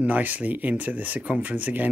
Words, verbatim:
nicely into the circumference again.